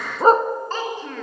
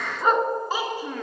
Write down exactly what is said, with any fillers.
Egg time.